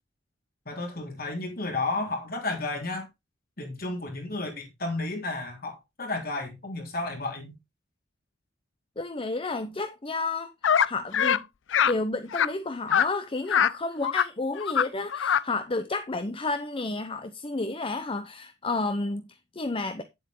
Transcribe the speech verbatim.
Và tôi thường thấy những người đó họ rất là gầy nha. Điểm chung của những người bị tâm lý là họ rất là gầy, không hiểu sao lại vậy. Tôi nghĩ là chắc do họ vì kiểu bệnh tâm lý của họ khiến họ không muốn ăn uống gì hết đó. Họ tự trách bản thân nè, họ suy nghĩ là họ um, gì mà